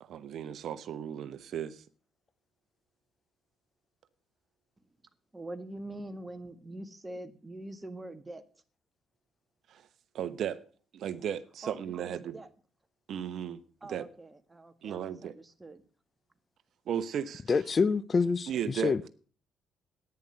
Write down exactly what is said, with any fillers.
Um, Venus also ruling the fifth. What do you mean when you said you use the word debt? Oh, debt, like debt, something oh, that had to. Debt. Mm-hmm. Oh, debt. Okay. Oh, okay. No, like that. Understood. Well, six. Debt too, because yeah, you debt. said